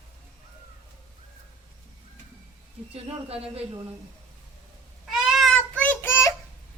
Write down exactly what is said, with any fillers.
Kitchen കൊടുക്കാനേ വരുവാണ്.